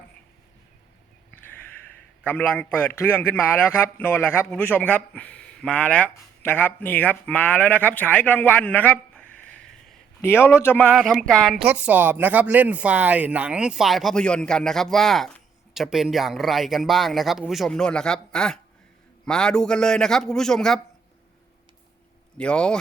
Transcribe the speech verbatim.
กำลังเปิดเครื่องขึ้นมาแล้วครับโน่นแหละครับคุณผู้ชมครับมาแล้วนะครับนี่ครับมาแล้วนะครับฉายกลางวันนะครับเดี๋ยวเราจะมาทำการทดสอบนะครับเล่นไฟล์หนังไฟล์ภาพยนตร์กันนะครับว่าจะเป็นอย่างไรกันบ้างนะครับคุณผู้ชมโน่นแหละครับอ่ะมาดูกันเลยนะครับคุณผู้ชมครับเดี๋ยว